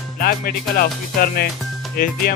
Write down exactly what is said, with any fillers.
block medical officer ने SDM